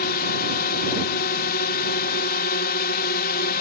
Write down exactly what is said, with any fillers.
(no speech)